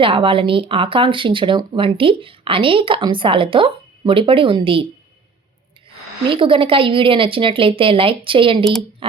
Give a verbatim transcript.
రావాలని ఆకాంక్షించడం వంటి అనేక అంశాలతో ముడిపడి ఉంది. మీకు గనక ఈ వీడియో నచ్చినట్లయితే లైక్ చేయండి.